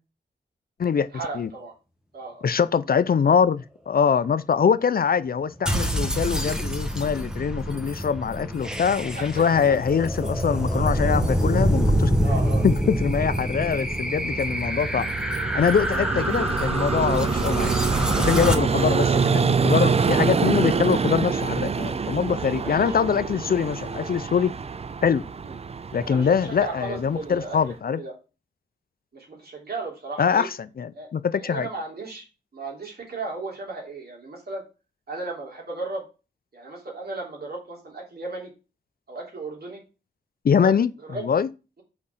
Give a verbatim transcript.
بيحس حرق بيه طبعا. اه الشطه بتاعتهم نار. اه نار صع- هو كلها عادي، هو استحمل وكل وجاب ازازه ميه لترين المفروض يشرب مع الاكل وبتاع، وكان شويه هي- هيغسل اصلا المكرونه عشان يعرف ياكلها من كتر اه من كتر ما هي حراقه، بس بجد كان الموضوع صعب. انا دقت حته كده كان الموضوع وحش قوي، عشان جايبها من الخضار بس كده. الخضار في حاجات منه بيخلوا الخضار نفسه حراق. المطبخ غريب يعني. انا متعود على الاكل السوري مثلا، الاكل السوري حلو، انا لكن مش ده متشجع لا، خالص ده مختلف خالص، للاكل عارف. ده، مش متشجع له بصراحه. آه ليه؟ احسن يعني، آه، ما فاتكش لان انا حاجه. ما عنديش ما عنديش فكره هو شبه ايه. يعني مثلا انا لما بحب اجرب، يعني مثلا انا لما جربت مثلا اكل يمني او اكل اردني، انا يمني جربت والله.